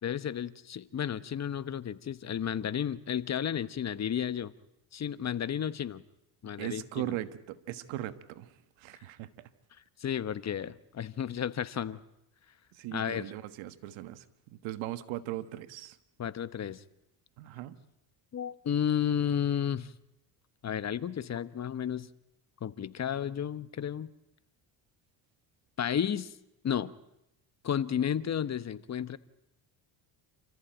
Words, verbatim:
Debe ser el chi- bueno, chino no creo que exista. El mandarín, el que hablan en China, diría yo. Chino, mandarín o chino. Es Mandarín chino. correcto, es correcto. Sí, porque hay muchas personas. Sí, A ya hay ver, demasiadas personas. Entonces vamos cuatro o tres. cuatro tres. Ajá. Mm, a ver, algo que sea más o menos complicado, yo creo. País, no. Continente donde se encuentra